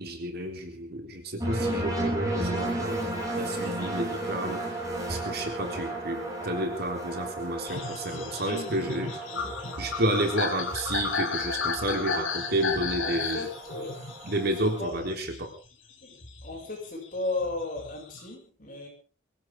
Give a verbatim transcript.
je dirais, je, je, je ne sais pas si je as suivi médical. Est-ce que je sais pas, tu, tu as des, t'as des informations concernant ça? Est-ce que je, je peux aller voir un psy, quelque chose comme ça, lui raconter, lui donner des, des médocs, on va dire, je sais pas. En fait, c'est pas un psy, mais